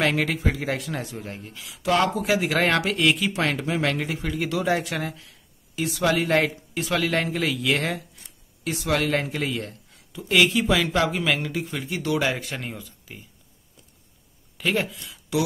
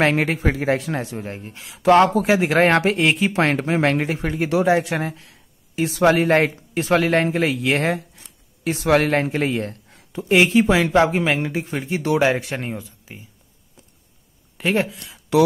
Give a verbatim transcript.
Magnetic field की direction ऐसी हो जाएगी। तो आपको क्या दिख रहा है, यहाँ पे एक ही पॉइंट में मैग्नेटिक फील्ड की दो डायरेक्शन है। इस वाली लाइट इस वाली लाइन के लिए ये है, इस वाली लाइन के लिए ये है। तो एक ही पॉइंट पे आपकी मैग्नेटिक फील्ड की दो डायरेक्शन नहीं हो सकती, ठीक है। तो